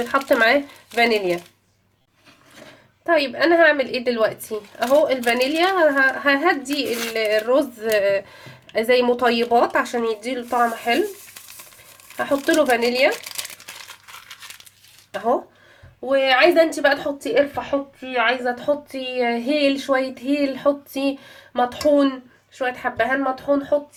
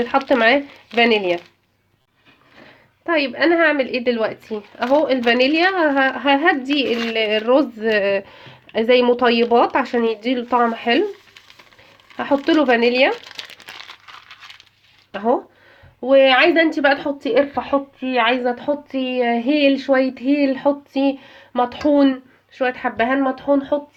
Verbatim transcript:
بتحط معاه فانيليا. طيب انا هعمل ايه دلوقتي؟ اهو الفانيليا ههدي الرز زي مطيبات عشان يديله طعم حلو. هحط له فانيليا اهو، وعايزه انت بقى تحطي قرفه حطي، عايزه تحطي هيل شويه هيل حطي، مطحون شويه حبهان مطحون حطي،